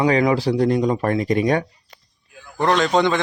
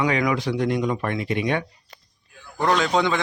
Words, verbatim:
அங்கே என்னோட சேர்ந்து நீங்களும் பயணிக்கிறீங்க. ஒரு இப்போ வந்து